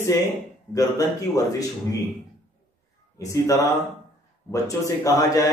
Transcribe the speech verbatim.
से गर्दन की वर्जिश होगी। इसी तरह बच्चों से कहा जाए